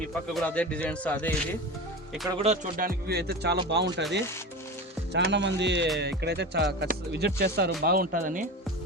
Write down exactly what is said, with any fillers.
ఈ పక్క కూడా అదే డిజైన్స్ అదే ఇది. ఇక్కడ కూడా చూడడానికి అయితే చాలా బాగుంటుంది. చాలా మంది ఇక్కడైతే విజిట్ చేస్తారు బాగుంటుందని.